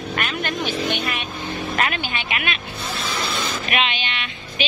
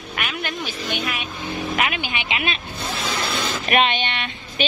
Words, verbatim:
tám đến mười hai, tám đến mười hai cánh á. Rồi